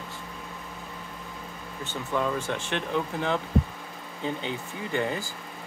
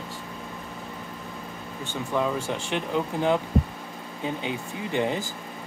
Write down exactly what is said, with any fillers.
Here's some flowers that should open up in a few days.